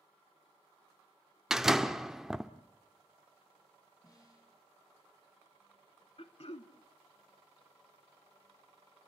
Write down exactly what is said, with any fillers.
(no speech)